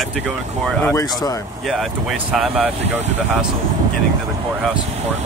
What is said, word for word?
I have to go to court. I waste go, time. Yeah, I have to waste time. I have to go through the hassle of getting to the courthouse in Portland.